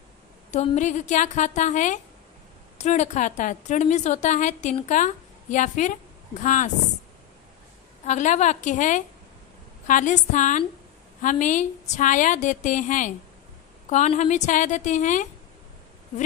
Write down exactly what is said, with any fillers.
तो मृग क्या खाता है? तृण खाता है। तृण मीन्स होता है तिनका या फिर घास। अगला वाक्य है खाली स्थान हमें छाया देते हैं। कौन हमें छाया देते हैं?